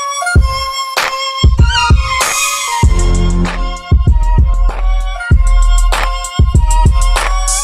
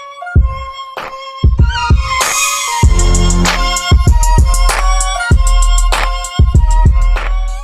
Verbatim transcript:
(no speech)